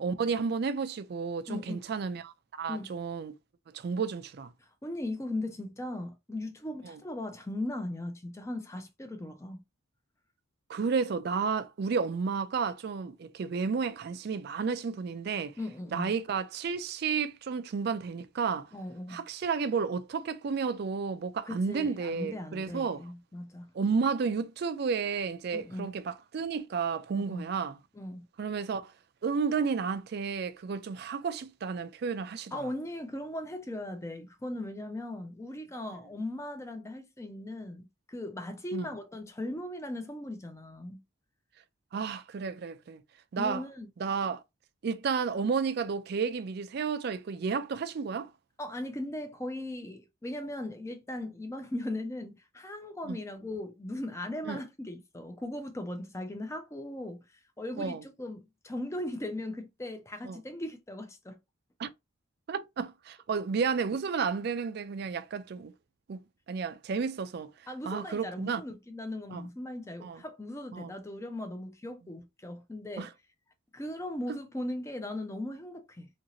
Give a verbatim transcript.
어머니 한번 해보시고 좀 응, 응, 괜찮으면 나 응. 좀 정보 좀 주라. 언니, 이거 근데 진짜 유튜브 한번 어. 찾아봐봐. 장난 아니야. 진짜 한 사십 대로 돌아가. 그래서 나, 우리 엄마가 좀 이렇게 외모에 관심이 많으신 분인데, 응, 응, 응. 나이가 칠십 좀 중반 되니까 어, 어. 확실하게 뭘 어떻게 꾸며도 뭐가 안 그지. 안 돼, 된대. 안 그래서 돼. 맞아. 엄마도 유튜브에 응, 이제 그런 응, 게 막 뜨니까 본 응, 거야. 응. 그러면서 은근히 나한테 그걸 좀 하고 싶다는 표현을 아, 하시더라고. 언니, 그런 건 해드려야 돼. 그거는 왜냐면 우리가 엄마들한테 할 수 있는 그 마지막 응. 어떤 젊음이라는 선물이잖아. 아, 그래, 그래, 그래. 나, 이거는, 나, 일단 어머니가 너 계획이 미리 세워져 있고 예약도 하신 거야? 어, 아니, 근데 거의, 왜냐면 일단 이번 년에는 응, 하안검이라고 눈 아래만 응, 하는 게 있어. 그거부터 먼저 자기는 하고, 얼굴이 어, 조금 정돈이 되면 그때 다 같이 어. 땡기겠다고 하시더라고. 어, 미안해. 웃으면 안 되는데 그냥 약간 좀, 우- 우- 아니야. 재밌어서. 아, 무슨 아, 말인지 알아. 무슨 그렇구나. 웃긴다는 건 어, 무슨 말인지 알고. 어, 하, 웃어도 돼. 어. 나도 우리 엄마 너무 귀엽고 웃겨. 근데 그런 모습 보는 게 나는 너무 행복해.